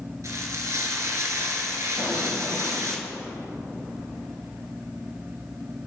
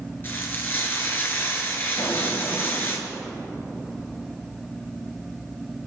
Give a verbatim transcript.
(no speech)